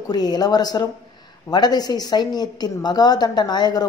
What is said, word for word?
இளவரசரும் வடதிசை சைன்யத்தின் மகாதண்ட நாயகரும்